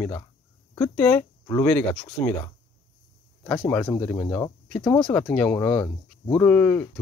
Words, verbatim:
그때 블루베리가 죽습니다. 다시 말씀드리면요, 피트모스 같은 경우는 물을